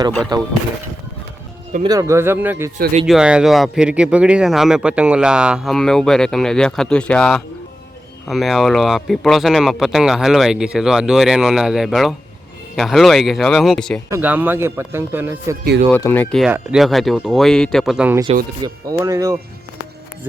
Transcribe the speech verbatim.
બતાવું તમને તો મિત્રો ગજબનો કિસ્સો થઈ ગયો. અહીંયા જો આ ફિરકી પકડી છે ને અમે પતંગ ઓલા અમે ઊભા રહે તમને દેખાતું છે. આ અમે આ ઓલો આ પીપળો છે ને એમાં પતંગ હલવાઈ ગઈ છે. જો આ દોર એનો ના જાય બેડો હલવાઈ ગઈ છે. હવે શું છે ગામમાં કે પતંગ તો નથી શકતી જો તમને કે દેખાતી હોય તો હોય તે પતંગ નીચે ઉતરી ગયો પવન જો